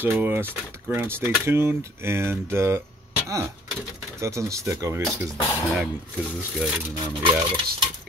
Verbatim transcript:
So uh, stick the ground, stay tuned, and uh, ah, that doesn't stick. Oh, maybe it's because the mag, because this guy isn't on there. Yeah, it'll stick.